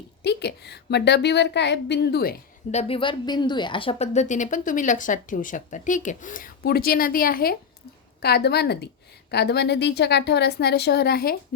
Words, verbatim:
ठीक आहे. मग डबीवर काय बिंदू आहे, डबीवर बिंदू आहे, अशा पद्धतीने पण तुम्ही लक्षात ठेवू शकता. ठीक आहे. पुढची नदी आहे कादवा नदी. कादवा नदीच्या काठावर असणारं शहर आहे